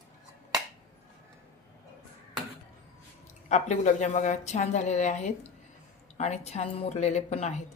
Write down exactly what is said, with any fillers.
आपले गुलाबजाम बघा छान झालेले आहेत आणि छान मुरलेले पण आहेत.